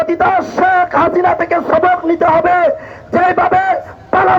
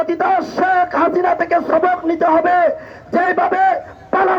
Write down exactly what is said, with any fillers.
শেখ হাসিনা থেকে সবক নিতে হবে, যেভাবে